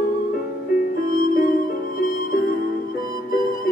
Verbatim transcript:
(no speech)